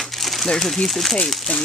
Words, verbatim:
there's a piece of tape and